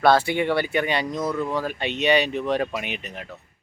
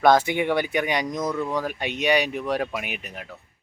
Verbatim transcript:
Plastic ഒക്കെ വലിച്ചെറിഞ്ഞ് അഞ്ഞൂറ് രൂപ മുതൽ അയ്യായിരം രൂപ വരെ പണി കിട്ടും കേട്ടോ.